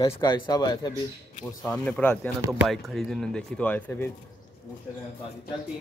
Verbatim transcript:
भाई साहब आए थे अभी, वो सामने पर आते हैं ना, तो बाइक खरीदने देखी तो आए थे, फिर पूछ रहे हैं